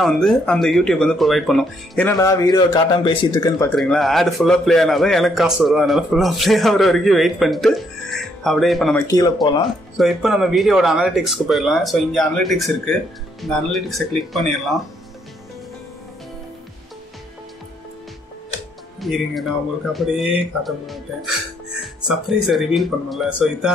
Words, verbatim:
வந்து அந்த யூடியூப் வந்து ப்ரொவைட் பண்ணும். என்னடா வீடியோ காட்டாம பேசிட்டு இருக்கேன்னு பாக்குறீங்களா, ஆட் ஃபுல்லா பிளே ஆனாலும் எனக்கு காசு வரும். அதனால ஃபுல்லா பிளே ஆகிற வரைக்கும் வெயிட் பண்ணிட்டு அப்படியே இப்போ நம்ம கீழே போகலாம். ஸோ இப்போ நம்ம வீடியோட அனலிட்டிக்ஸ்க்கு போயிடலாம். ஸோ இங்கே அனலிட்டிக்ஸ் இருக்கு, இந்த அனலிட்டிக்ஸை கிளிக் பண்ணிடலாம். இருங்க, நான் உங்களுக்கு அப்படியே காட்ட மாட்டேன், சர்ப்ரைஸை ரிவீல் பண்ணல. ஸோ இதான்